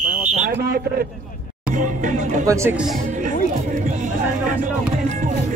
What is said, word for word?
one point six.